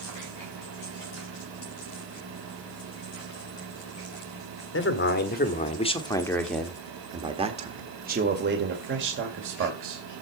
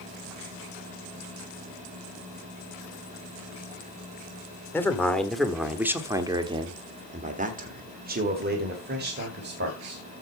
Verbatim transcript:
Never mind, never mind. We shall find her again, and by that time, she will have laid in a fresh stock of sparks